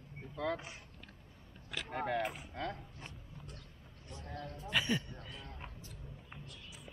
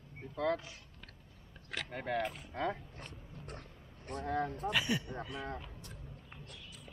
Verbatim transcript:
พี่เฟิร์สในแบบฮะตัวแอนครับขยับหน้า